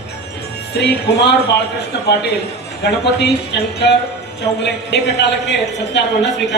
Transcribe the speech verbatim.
श्री कुमार बाळकृष्ण पाटील, गणपती शंकर चौगले एककालಕ್ಕೆ ಸತ್ಕಾರವನ್ನು ಸ್ವೀಕಾರ